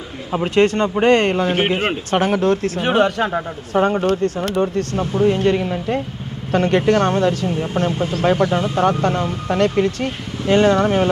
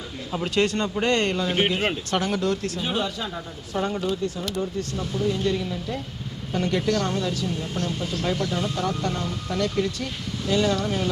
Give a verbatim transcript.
అప్పుడు చేసినప్పుడే ఇలా నేను సడన్గా డోర్ తీసాను సడన్గా డోర్ తీసాను డోర్ తీసినప్పుడు ఏం జరిగిందంటే తను గట్టిగా నా మీద అరిచింది. అప్పుడు నేను కొంచెం భయపడ్డాను. తర్వాత తన తనే పిలిచి ఏం లేదన్నా మేము